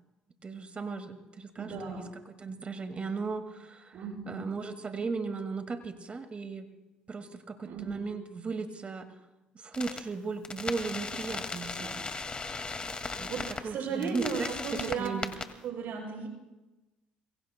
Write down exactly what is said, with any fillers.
Ты же сама же ты рассказала, что есть Да. какое-то раздражение, и оно, э, Мгм. может со временем оно накопиться и просто в какой-то Мгм. момент вылиться в худшую, боль более неприятную для вас. Вот К такое сожалению, вот такое такой вариант впечатление. такой вариант